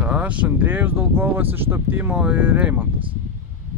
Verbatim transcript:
Aš, Andrėjus Dolgovas iš Taptimo ir Reimantas.